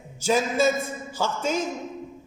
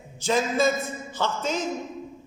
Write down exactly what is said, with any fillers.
cennet hak değil mi?